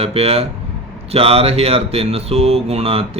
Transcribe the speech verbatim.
ਪਿਆ ਚਾਰ ਹਜ਼ਾਰ ਤਿੰਨ सौ गुणा